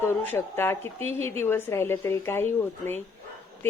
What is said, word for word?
करू शकता. कितीही दिवस राहिले तरी काही होत नाही.